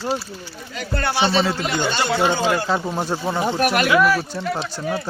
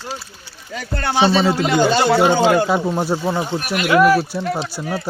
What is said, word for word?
সম্মানিত যারা আপনারা কার্পু মাছের পোনা খুঁজছেন, রেনু খুঁজছেন, পাচ্ছেন না।